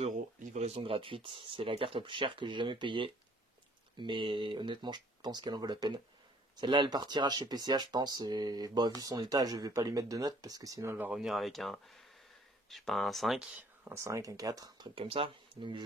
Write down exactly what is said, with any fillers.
euros, livraison gratuite. C'est la carte la plus chère que j'ai jamais payée. Mais honnêtement, je pense qu'elle en vaut la peine. Celle-là, elle partira chez P C A, je pense. Et bon, vu son état, je vais pas lui mettre de notes parce que sinon elle va revenir avec un, je sais pas, un cinq, un cinq, un quatre, un truc comme ça. Donc je